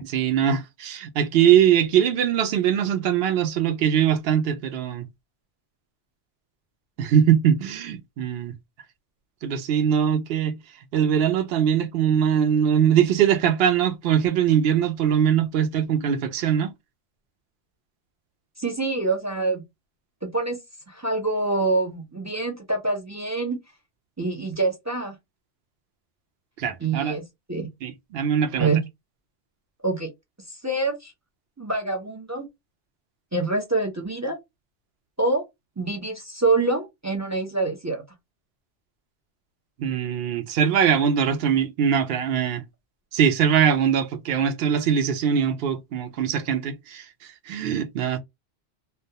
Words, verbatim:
Sí, no. Aquí, aquí el invierno, los inviernos son tan malos, solo que llueve bastante, pero. Mm, pero sí, no, que el verano también es como más no, es difícil de escapar, ¿no? Por ejemplo, en invierno por lo menos puede estar con calefacción, ¿no? Sí, sí, o sea, te pones algo bien, te tapas bien y, y ya está. Claro. Y Ahora, este, sí, dame una a pregunta. ver, ok, ser vagabundo el resto de tu vida o vivir solo en una isla desierta. Mm, ser vagabundo, rostro mi... No, espera, eh, sí, ser vagabundo, porque aún estoy en la civilización y aún puedo como conocer gente. No,